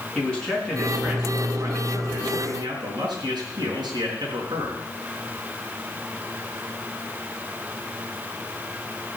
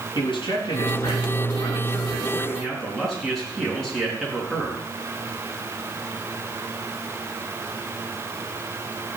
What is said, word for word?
He was checked in his transport by the judges, bringing out the lustiest heels he had ever heard.